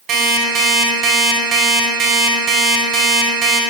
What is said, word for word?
(no speech)